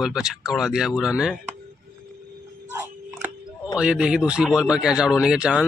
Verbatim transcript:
Ball पर छक्का उड़ा दिया बुरा ने। और ये देखिए दूसरी बॉल पर कैच आउट होने के चांस।